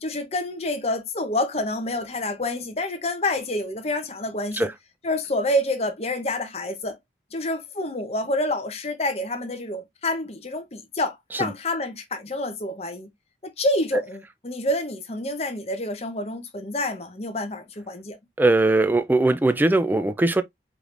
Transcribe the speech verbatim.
就是跟这个自我可能没有太大关系，但是跟外界有一个非常强的关系，是。就是所谓这个别人家的孩子，就是父母或者老师带给他们的这种攀比、这种比较，让他们产生了自我怀疑。那这种，你觉得你曾经在你的这个生活中存在吗？你有办法去缓解吗？呃，我我我我觉得我我可以说